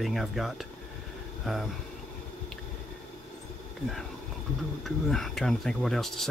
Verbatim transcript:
I've got um, I'm trying to think of what else to say.